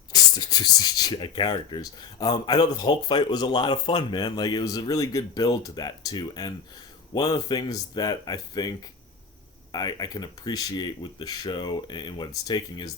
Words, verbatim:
two C G I characters. Um, I thought the Hulk fight was a lot of fun, man. Like, it was a really good build to that, too. And one of the things that I think I, I can appreciate with the show and what it's taking is